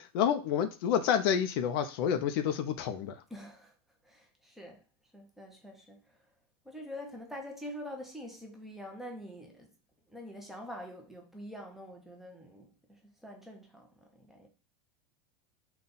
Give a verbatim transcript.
然后我们如果站在一起的话，所有东西都是不同的。是是的，确实，我就觉得可能大家接收到的信息不一样，那你那你的想法有有不一样，那我觉得是算正常的，应该也。